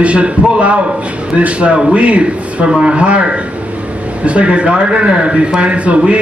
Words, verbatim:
We should pull out this uh, weeds from our heart. Just like a gardener, if he finds a weed,